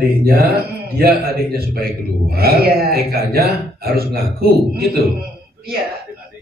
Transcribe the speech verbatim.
adiknya, hmm. dia adiknya supaya keluar, iya. T K-nya harus ngaku, hmm. gitu. Iya.